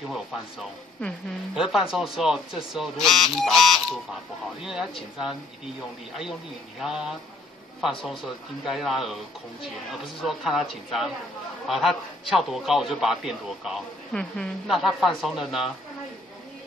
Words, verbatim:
定会有放松。嗯哼。可是放松的时候，这时候如果你已经把它卡住，反而不好，因为它紧张一定用力，啊用力你让它放松的时候，应该让它有空间，而不是说看它紧张，啊它翘多高我就把它变多高。嗯哼。那它放松了呢？